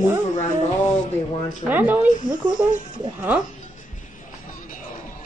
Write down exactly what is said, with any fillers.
Move around all they want to. I know. Look over. Huh?